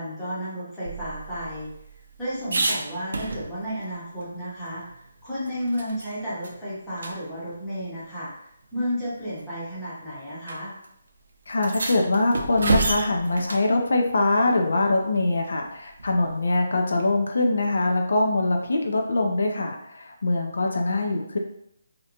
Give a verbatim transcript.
มันก็นั่งรถไฟฟ้าไปเลยสงสัยว่าถ้าเกิดว่าในอนาคตนะคะคนในเมืองใช้แต่รถไฟฟ้าหรือว่ารถเมล์นะคะเมืองจะเปลี่ยนไปขนาดไหนอะคะค่ะถ้าเกิดว่าคนนะคะหันมาใช้รถไฟฟ้าหรือว่ารถเมล์อะค่ะถนนเนี่ยก็จะโล่งขึ้นนะคะแล้วก็มลพิษลดลงด้วยค่ะเมืองก็จะน่าอยู่ขึ้น